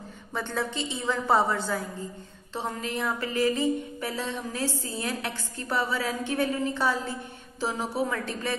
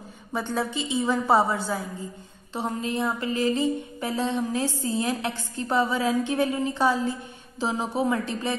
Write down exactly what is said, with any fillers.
मतलब कि even powers आएंगी। तो हमने यहाँ पे ले ली, पहले हमने सी एन एक्स की पावर एन की वैल्यू निकाल ली, दोनों को मल्टीप्लाई